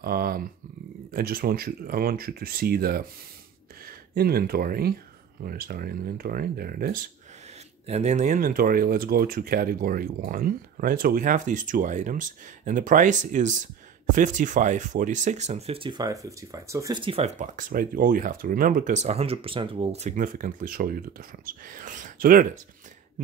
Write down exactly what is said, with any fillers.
Um, I just want you, I want you to see the inventory. Where is our inventory? There it is. And in the inventory, let's go to category one, right? So we have these two items, and the price is fifty-five forty-six and fifty-five fifty-five. So fifty-five bucks, right? All you have to remember, because one hundred percent will significantly show you the difference. So there it is.